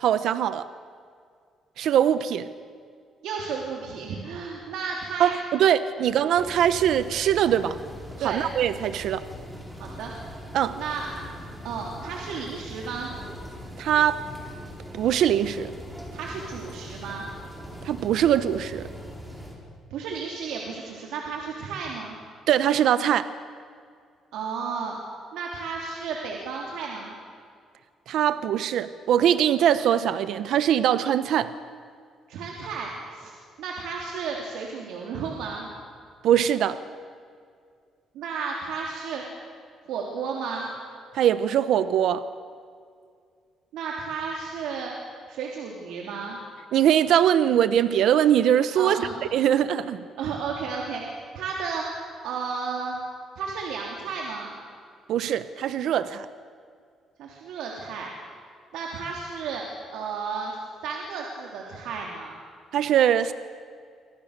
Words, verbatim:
好，我想好了，是个物品。又是物品，那它哦不对，你刚刚猜是吃的对吧？对好，那我也猜吃的。好的，嗯，那呃，它是零食吗？它不是零食。它是主食吗？它不是个主食。不是零食，也不是主食，那它是菜吗？对，它是道菜。哦，那它是北方菜吗？它不是，我可以给你再缩小一点，它是一道川菜。川菜，那它是水煮牛肉吗？不是的。那它是火锅吗？它也不是火锅。那它是水煮鱼吗？你可以再问我点别的问题，就是缩小一点。哦，OK OK， 它的呃，它是凉菜吗？不是，它是热菜。它是热菜，那它是呃三个字的菜吗？它是